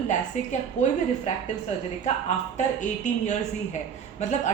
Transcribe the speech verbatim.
LASIK या कोई भी रिफ्रैक्टिव सर्जरी का आफ्टर एटीन ईयर्स ही है, मतलब